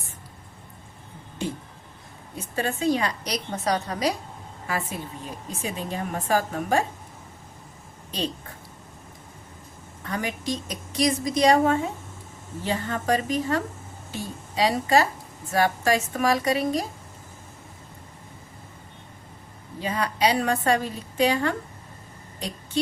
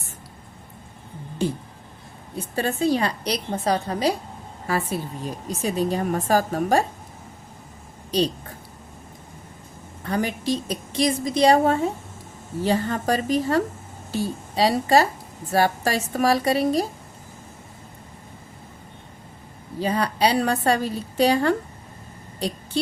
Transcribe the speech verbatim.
D. इस तरह से यहाँ एक मसात हमें हासिल हुई है, इसे देंगे हम मसात नंबर एक। हमें टी इक्कीस भी दिया हुआ है, यहाँ पर भी हम टी एन का ज़ाब्ता इस्तेमाल करेंगे। यहाँ एन मसावी लिखते हैं हम इक्कीस।